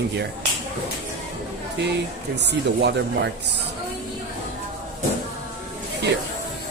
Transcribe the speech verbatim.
here. Okay, you can see the watermarks here.